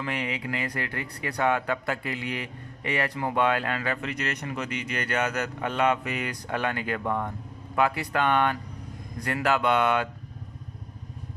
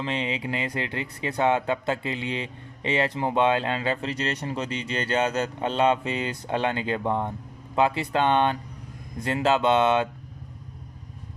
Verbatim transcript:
में एक नए से ट्रिक्स के साथ। तब तक के लिए A H mobile and refrigeration को दीजिए इजाज़त। अल्लाह हाफिज़, अल्लाह निगहबान। पाकिस्तान जिंदाबाद।